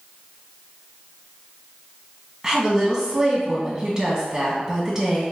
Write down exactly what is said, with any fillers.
I have a little slave woman who does that by the day.